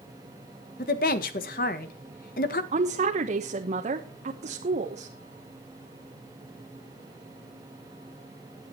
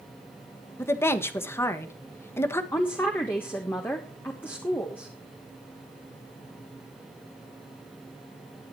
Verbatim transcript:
Well, the bench was hard, and the pup... On Saturday, said Mother, at the schools.